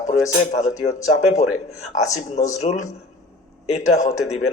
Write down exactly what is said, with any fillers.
রয়েছে, ভারতীয় চাপে পড়ে আসিফ নজরুল এটা হতে দিবেন